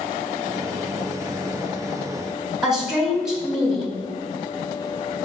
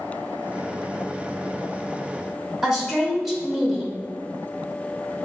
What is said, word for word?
A strange meeting.